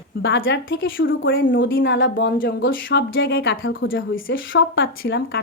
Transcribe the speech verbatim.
বাজার থেকে শুরু করে নদী নালা বন জঙ্গল সব জায়গায় কাঁঠাল খোঁজা হয়েছে, সব পাচ্ছিলাম।